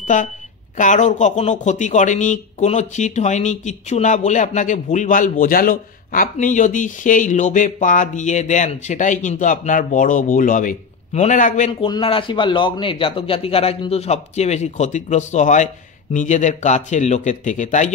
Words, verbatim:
সংস্থা কারোর কখনো ক্ষতি করেনি, কোনো চিট হয়নি, কিচ্ছু না বলে আপনাকে ভুলভাল বোঝালো, আপনি যদি সেই লোভে পা দিয়ে দেন সেটাই কিন্তু আপনার বড় ভুল হবে। মনে রাখবেন কন্যা রাশি বা লগ্নের জাতক জাতিকারা কিন্তু সবচেয়ে বেশি ক্ষতিগ্রস্ত হয় নিজেদের কাছের লোকের থেকে। তাই